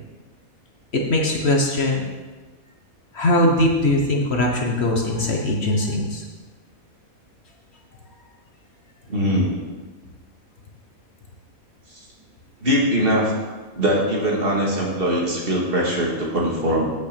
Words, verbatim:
It makes you question, how deep do you think corruption goes inside agencies? Deep enough that even honest employees feel pressured to conform.